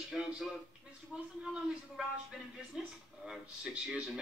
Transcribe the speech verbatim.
Councillor? Mister Wilson, how long has the garage been in business? Uh, six years and